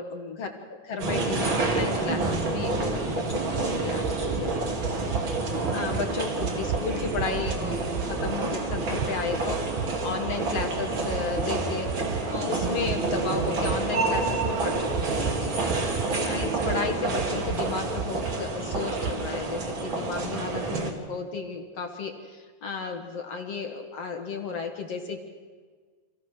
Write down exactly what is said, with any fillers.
अं, घर घर-बैठे ही online classes भी हाँ, बच्चों की स्कूल की पढ़ाई खत्म होके सब घर पे आए तो ऑनलाइन क्लासेस देखिए तो उसमें दबाव हो गया ऑनलाइन क्लासेस में पढ़ इस पढ़ाई से बच्चों के दिमाग में बहुत सोच चल रहा है जैसे कि दिमागी हालत में बहुत ही काफ़ी अ, व ये अ, ये हो रहा है कि जैसे